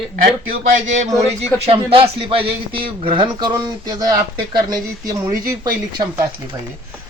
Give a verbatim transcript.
Active पाहिजे, मुळीची क्षमता असली पाहिजे की ती ग्रहण करून त्याचा आपटेक करण्याची ती मुळीची पहिली क्षमता असली पाहिजे.